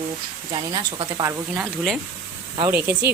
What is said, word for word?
জানি না শোকাতে পারবো কি না ধুলে, তাও রেখেছি।